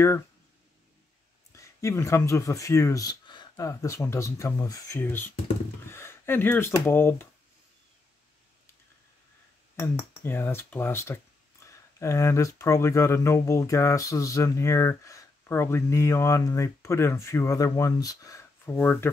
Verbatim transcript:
here. Even comes with a fuse. Uh, this one doesn't come with a fuse. And here's the bulb. And yeah, that's plastic. And it's probably got a Noble gases in here. Probably neon. And they put in a few other ones for different